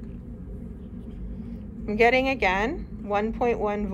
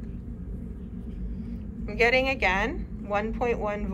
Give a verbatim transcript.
I'm getting again one point one